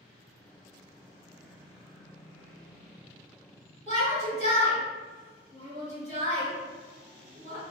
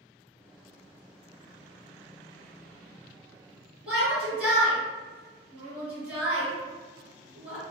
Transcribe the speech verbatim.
Why won't you die? Why won't you die?